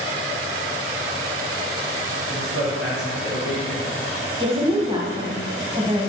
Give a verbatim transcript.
It's a new platform.